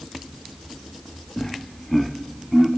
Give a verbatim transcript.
(no speech)